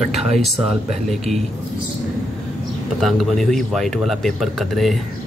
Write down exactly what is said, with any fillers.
अट्ठाईस साल पहले की पतंग बनी हुई, वाइट वाला पेपर कदरे